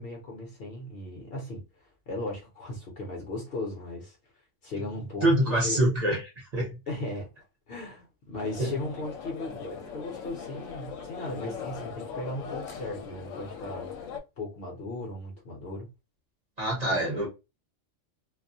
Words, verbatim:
meio a comer sem. E, assim, é lógico, com açúcar é mais gostoso, mas chega um ponto Tudo com que você... açúcar. É, mas chega um ponto que fica gostoso sem, sem nada, mas tem, assim, tem que pegar no ponto certo, né? Não pode estar pouco maduro ou muito maduro. Ah, tá. É, eu